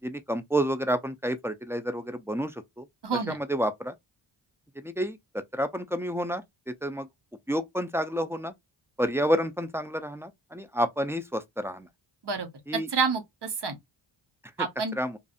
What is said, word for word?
ज्यांनी कंपोज वगैरे आपण काही फर्टिलायझर वगैरे बनवू शकतो, हो ना. तशामध्ये वापरा. ज्यांनी काही कचरा पण कमी होणार, त्याचा मग उपयोग पण चांगलं होणार, पर्यावरण पण चांगलं राहणार आणि आपणही स्वस्त राहणार. बरोबर. ही कचरामुक्त सण. आपण कचरा